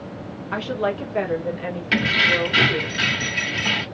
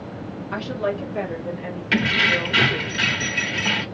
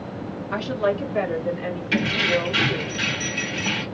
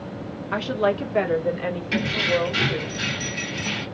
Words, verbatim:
I should like it better than anything the world could.